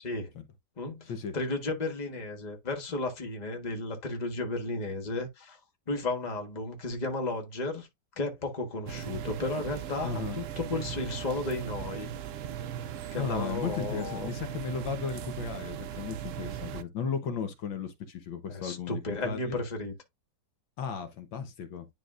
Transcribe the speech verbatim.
Sì. Mm? Sì, sì. Trilogia berlinese. Verso la fine della trilogia berlinese, lui fa un album che si chiama Lodger, che è poco conosciuto, però in realtà ha Ah, tutto quel su- il suono dei Noi, che ah, molto interessante. Mi andavano... sa che me lo vado a recuperare perché è molto interessante. Non lo conosco nello specifico È questo album di stupendo, è il mio Catania. preferito. Ah, fantastico.